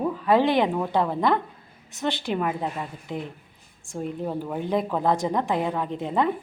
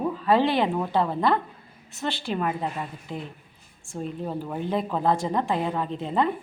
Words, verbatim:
ಹಳ್ಳಿಯ ನೋಟವನ್ನು ಸೃಷ್ಟಿ ಮಾಡಿದಾಗುತ್ತೆ. ಸೊ ಇಲ್ಲಿ ಒಂದು ಒಳ್ಳೆ ಕೊಲಾಜನ್ನು ತಯಾರಾಗಿದೆಯಲ್ಲ.